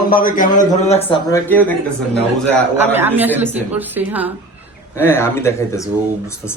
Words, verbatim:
ভাবে ক্যামেরা ধরে রাখছে আপনারা কেউ দেখতেছেন না। ও যে আমি আমি আসলে কি করছি হ্যাঁ হ্যাঁ আমি দেখাইতেছি ও বুঝতেছে